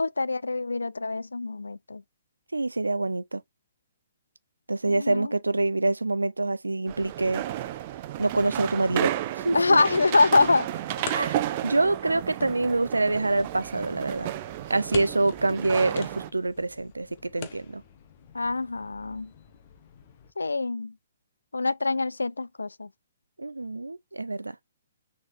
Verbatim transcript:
gustaría revivir otra vez esos momentos. Sí, sería bonito. Entonces ya sabemos Ujú. que tú revivirás esos momentos así implique no conocer como Yo creo que también me gustaría viajar al pasado. Así eso cambió el futuro y el presente, así que te entiendo. Ajá. Sí. Uno extraña ciertas cosas. Ujú, es verdad.